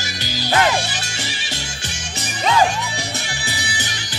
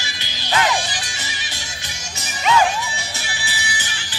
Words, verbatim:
Hey!